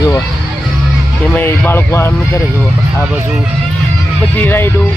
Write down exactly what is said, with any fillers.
જુઓ એમાં બાળકો આનંદ કરે જુઓ આ બાજુ બધી રાઈડો